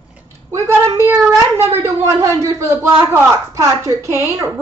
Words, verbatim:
We've got a mirror red number to one hundred for the Blackhawks, Patrick Kane.